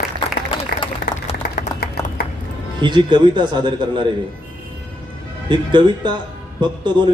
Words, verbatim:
ही जी कविता सादर करणार आहे ही कविता फक्त दोन